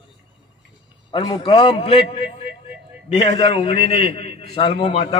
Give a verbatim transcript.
અને હું કમ્પ્લીટ બે હજાર ઓગણીસ ની સાલમાં માતા